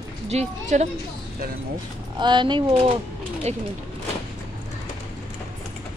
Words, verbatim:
जी चलो आ, नहीं वो एक मिनट